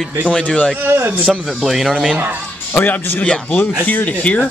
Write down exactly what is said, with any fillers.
only do like some of it blue, you know what I mean? Oh yeah, I'm just gonna yeah. go blue here to here.